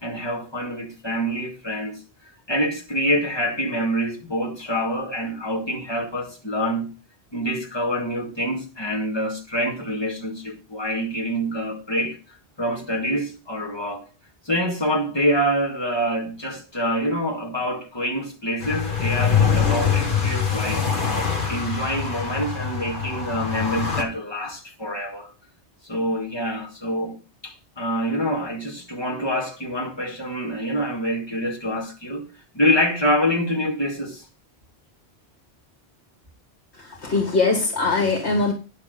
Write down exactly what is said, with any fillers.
and have fun with family, friends, and it's create happy memories. Both travel and outing help us learn, discover new things, and uh, strengthen relationship while giving a break from studies or work. So in short, they are uh, just uh, you know about going places. They are about experience life, enjoying moments and making uh, memories that last forever. So yeah, so uh, you know, I just want to ask you one question. uh, You know, I'm very curious to ask you. Do you like traveling to new places? Yes, I am a